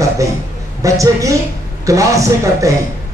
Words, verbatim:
करते हैं, बच्चे की क्लास से करते हैं।